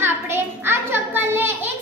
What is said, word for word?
આપણે આ ચક્કરને એક